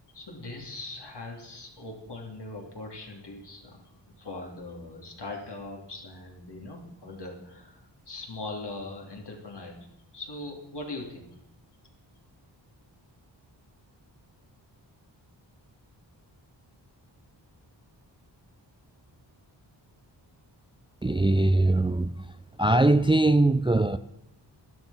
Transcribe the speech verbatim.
So this has opened new opportunities uh, for the startups and you know other smaller entrepreneurs. So what do you think? Um, I think uh,